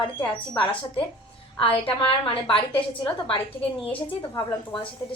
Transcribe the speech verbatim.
বাড়িতে আছি বারাসাতে, আর এটা আমার মানে বাড়িতে এসেছিলো, তো বাড়ি থেকে নিয়ে এসেছি, তো ভাবলাম তোমাদের সাথে একটু